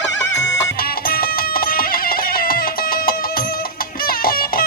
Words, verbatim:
(no speech)